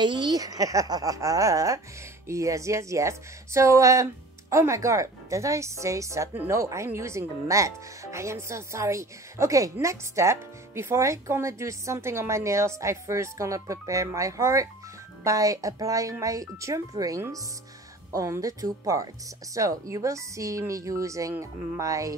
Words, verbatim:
yes, yes, yes. So, um, oh my god, did I say Sutton? No, I'm using the mat. I am so sorry. Okay, next step. Before I gonna do something on my nails, I first gonna prepare my heart by applying my jump rings on the two parts. So you will see me using my